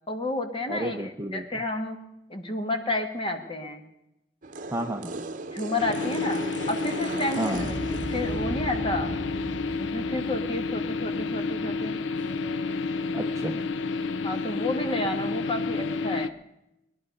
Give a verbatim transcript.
और वो होते हैं ना, अरे ये बिल्कुल जैसे बिल्कुल। हम झूमर टाइप में आते हैं, हाँ हाँ झूमर आती है ना। और फिर कुछ टाइम हाँ फिर वो नहीं आता, पीसेस होती है छोटी छोटी छोटी छोटी। अच्छा। हाँ तो वो भी ले आना, वो काफी अच्छा है।